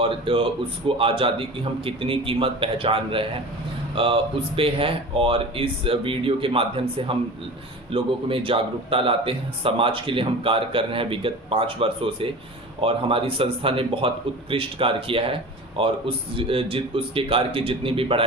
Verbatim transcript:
और उसको आज़ादी की हम कितनी कीमत पहचान रहे हैं उस पे है। और इस वीडियो के माध्यम से हम लोगों को में जागरूकता लाते हैं। समाज के लिए हम कार्य कर रहे हैं विगत पाँच वर्षों से और हमारी संस्था ने बहुत उत्कृष्ट कार्य किया है और उस जित उसके कार्य की जितनी भी बढ़ाई